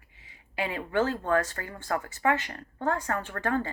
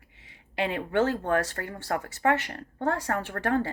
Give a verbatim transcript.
And it really was freedom of self-expression. Well, that sounds redundant.